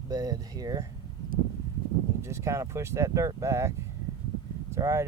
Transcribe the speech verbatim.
bed here. You just kind of push that dirt back. It's all right